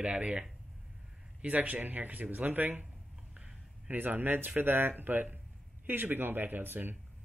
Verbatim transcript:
Get out of here. He's actually in here because he was limping, and he's on meds for that, but he should be going back out soon.